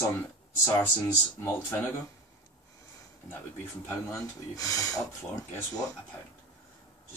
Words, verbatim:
some Saracens malt vinegar, and that would be from Poundland, but you can pick up for, guess what, a pound.